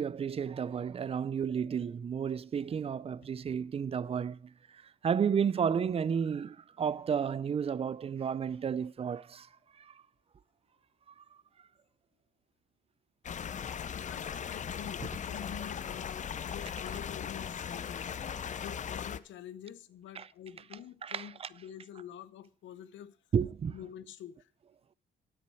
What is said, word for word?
You appreciate the world around you little more. Speaking of appreciating the world, have you been following any of the news about environmental efforts? Challenges, but I do think there's a lot of positive moments too.